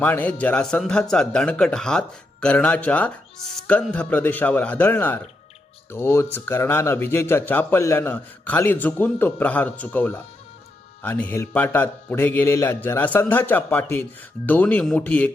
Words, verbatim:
माने जरासंधाचा दणकट हात कर्णाच्या स्कंध प्रदेशावर आदळणार. तोच कर्णानं विजेच्या चापल्यानं खाली झुकून तो प्रहार चुकवला आणि हेलपाटात पुढे गेलेल्या जरासंधाच्या पाठीत दोन्ही मुठी